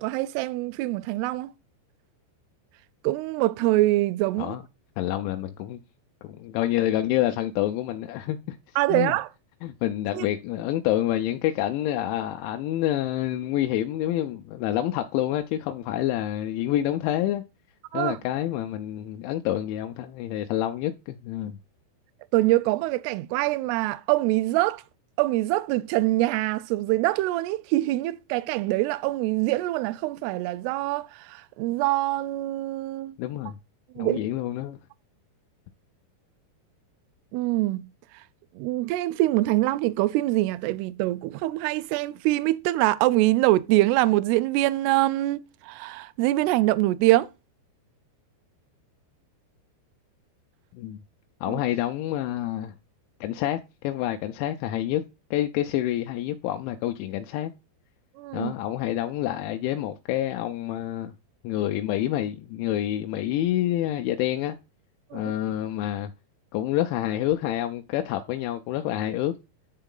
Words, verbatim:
có hay xem phim của Thành Long không? Cũng một thời giống. Đó, Thành Long là mình cũng cũng coi như là gần như là thần tượng của mình á. À thế á? Mình đặc biệt ấn tượng về những cái cảnh à, ảnh à, nguy hiểm giống như là đóng thật luôn á, chứ không phải là diễn viên đóng thế á. Đó là cái mà mình ấn tượng về ông Thành, thì Thành Long nhất. Ừ. Tôi nhớ có một cái cảnh quay mà ông ấy rớt ông ấy rớt từ trần nhà xuống dưới đất luôn ý, thì hình như cái cảnh đấy là ông ấy diễn luôn, là không phải là do do Đúng rồi, ông diễn luôn đó. ừ. Thế phim của Thành Long thì có phim gì à? Tại vì tớ cũng không hay xem phim ấy, tức là ông ấy nổi tiếng là một diễn viên um, diễn viên hành động nổi tiếng. Ừ. Ông hay đóng à, cảnh sát, cái vai cảnh sát là hay nhất, cái cái series hay nhất của ông là câu chuyện cảnh sát. Đó, Ừ. ông hay đóng lại với một cái ông à, người Mỹ mà người Mỹ da đen á. Ờ, mà cũng rất là hài hước, hai ông kết hợp với nhau cũng rất là hài hước.